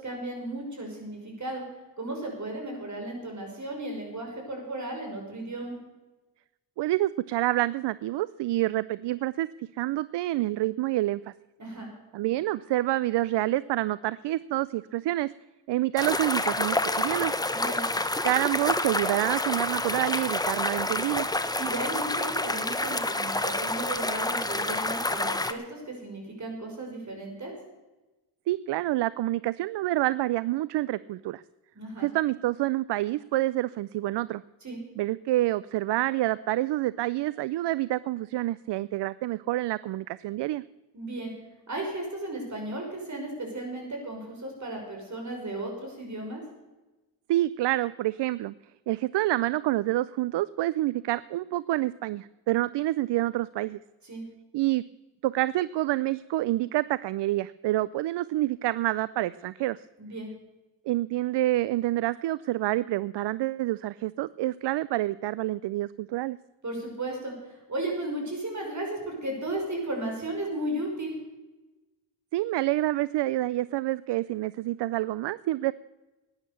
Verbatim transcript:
cambian mucho el significado. ¿Cómo se puede mejorar la entonación y el lenguaje corporal en otro idioma? Puedes escuchar a hablantes nativos y repetir frases fijándote en el ritmo y el énfasis. Ajá. También observa videos reales para notar gestos y expresiones e imítalos en situaciones cotidianas. Practicar ambos te ayudarán a sonar natural y evitar malentendidos. Y hay mucha diferencia en la pronunciación de palabras de idiomas con gestos que significan cosas diferentes. Sí, claro, la comunicación no verbal varía mucho entre culturas. Un Ajá. gesto amistoso en un país puede ser ofensivo en otro. Sí. Ver que observar y adaptar esos detalles ayuda a evitar confusiones y a integrarte mejor en la comunicación diaria. Bien. ¿Hay gestos en español que sean especialmente confusos para personas de otros idiomas? Sí, claro, por ejemplo, el gesto de la mano con los dedos juntos puede significar un poco en España, pero no tiene sentido en otros países. Sí. Y tocarse el codo en México indica tacañería, pero puede no significar nada para extranjeros. Bien. Entiende, entenderás que observar y preguntar antes de usar gestos es clave para evitar malentendidos culturales. Por supuesto. Oye, pues muchísimas gracias porque toda esta información es muy útil. Sí, me alegra haber sido de ayuda. Ya sabes que si necesitas algo más, siempre